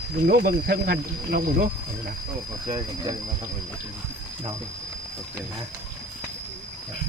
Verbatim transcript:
บุญโน้บังเทิงพันลองบุญโน้นะโอ้ขอบใจขอบใจมาครับผมเนาะขอบใจนะ